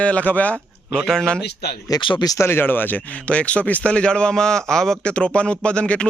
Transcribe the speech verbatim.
લખાભાઈ લોટણના એકસો પિસ્તાલીસ ઝાડવા છે, તો એકસો પિસ્તાલીસ ઝાડવામાં આ વખતે ત્રોપાનું ઉત્પાદન કેટલું